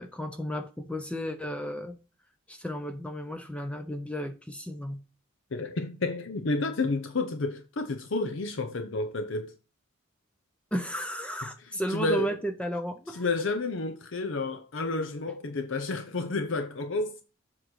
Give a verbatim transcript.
Quand on me l'a proposé, euh, j'étais là en mode non, mais moi je voulais un Airbnb avec piscine, hein. Mais toi, t'es trop, t'es- toi, t'es trop riche en fait dans ta tête. Tu Seulement dans m'as, ma tête alors. tu m'as jamais montré genre un logement qui était pas cher pour des vacances.